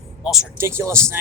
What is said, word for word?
most ridiculous thing.